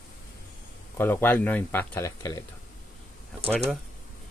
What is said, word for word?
con lo cual no impacta el esqueleto, ¿de acuerdo?